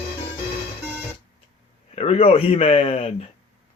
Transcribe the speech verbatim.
Here we go, He-Man.